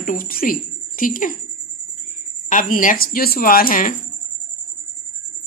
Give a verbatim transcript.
To three. ठीक है, अब नेक्स्ट जो सवाल है